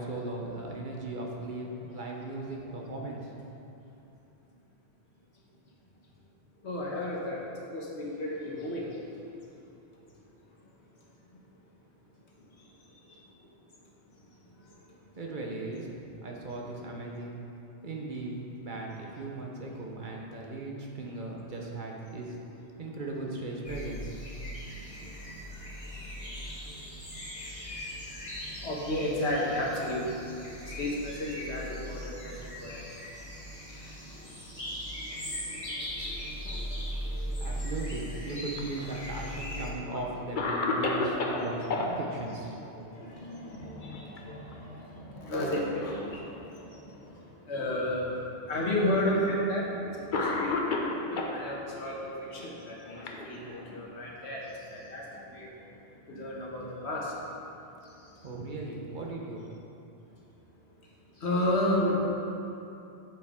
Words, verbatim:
solo the energy of live live music performance? Oh, I heard that it must be incredibly moving. It really is. I saw this amazing indie band a few months ago, and the lead singer just had his incredible stage presence. Of the exact absolute stage presence is as important as the Absolutely, you could feel the passion coming off their lyrics and depictions. word. Uh, have you heard of it then? And science fiction that makes you feel that you're right there. It's a fantastic way to learn about the past. Oh, really? What did you? Um,